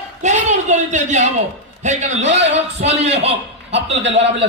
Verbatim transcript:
কোন কৰি দিয়াব সেইকাৰণে লৰাই হওক ছোৱালীয়ে হওক আপোনালোকে লৰাবিলাক